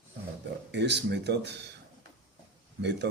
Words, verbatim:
და ეს მეტად მეტად